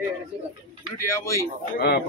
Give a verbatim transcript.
నూట యాభై